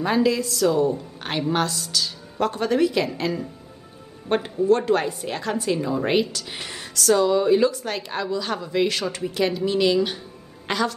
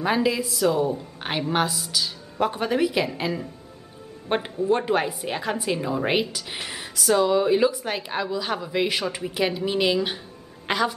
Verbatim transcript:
Monday, so I must work over the weekend. And what what do I say? I can't say no, right? So it looks like I will have a very short weekend, meaning I have